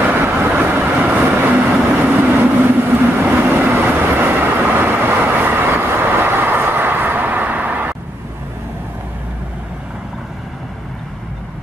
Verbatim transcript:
(no speech)